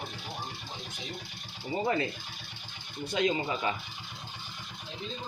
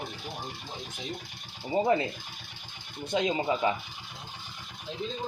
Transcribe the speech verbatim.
Ito, ang sayo. Huwag ka ni. Masayo makaka. Ay, bili ko.